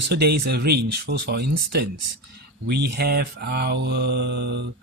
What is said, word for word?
So there is a range. So for instance, we have our